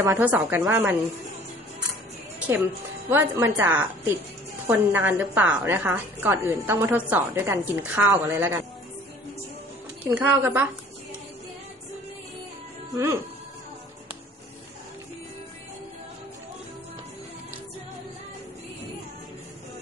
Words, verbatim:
มาทดสอบกันว่ามันเค็มว่ามันจะติดทนนานหรือเปล่านะคะก่อนอื่นต้องมาทดสอบด้วยการกินข้าวกันเลยแล้วกันกินข้าวกันปะอืม